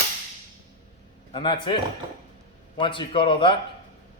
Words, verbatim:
And that's it. Once you've got all that,